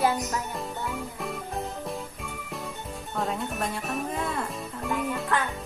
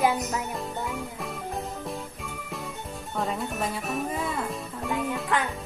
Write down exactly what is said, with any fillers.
Jangan banyak-banyak. Orangnya kebanyakan nggak? Kebanyakan.